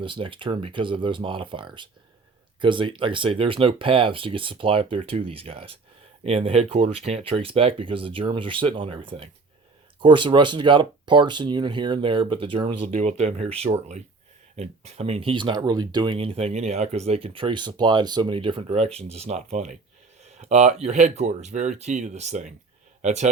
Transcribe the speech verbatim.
this next turn because of those modifiers. Because, they, like I say, there's no paths to get supply up there to these guys. And the headquarters can't trace back because the Germans are sitting on everything. Of course, the Russians got a partisan unit here and there, but the Germans will deal with them here shortly. And, I mean, he's not really doing anything anyhow because they can trace supply to so many different directions. It's not funny. Uh, your headquarters, very key to this thing. That's how